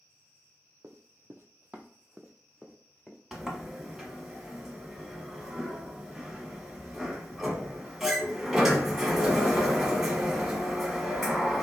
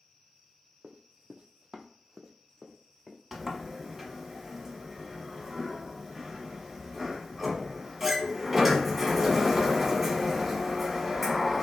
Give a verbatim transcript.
(no speech)